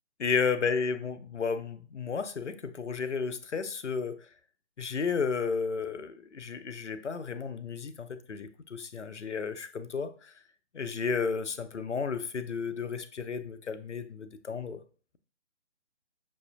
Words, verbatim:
Et heu, beh, bon, moi m moi, c'est vrai que pour gérer le stress, heu, j'ai, heu, j'ai j'ai pas vraiment de musique, en fait, que j'écoute aussi, hein. J'ai, heu, je suis comme toi, j'ai, heu, simplement le fait de de respirer, de me calmer, de me détendre.